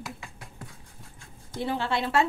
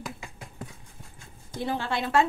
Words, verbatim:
Sinong kakain ng pan?